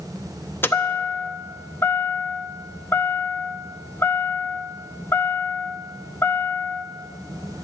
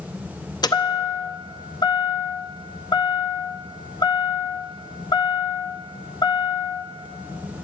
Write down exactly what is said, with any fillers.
(no speech)